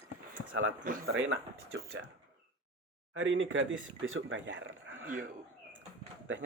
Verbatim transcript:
salad buah terenak di Jogja. Hari ini gratis, besok bayar. Yo.